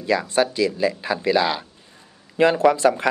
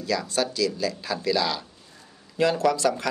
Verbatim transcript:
อย่างชัดเจนและทันเวลาย้อนความสำคัญ